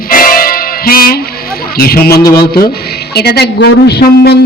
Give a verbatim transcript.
হ্যাঁ কি সম্বন্ধ বলতো? এটা তো গরু সম্বন্ধ।